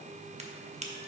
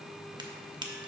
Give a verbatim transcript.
(no speech)